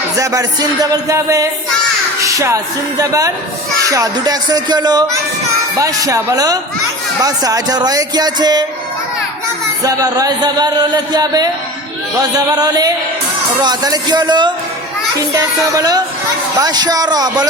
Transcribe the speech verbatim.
জবর সিন জবর কি হবে শা সিন জবর শা দুটো একসাথে কি হলো বাসা বলো বাসা আচ্ছা রয়ে কি আছে জবর রয় জবর হলে কি হবে র জবর হলে র তাহলে কি হলো তিনটা একসাথে বলো বাসা র বলো